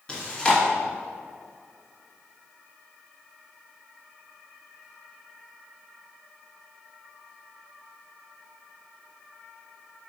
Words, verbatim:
(no speech)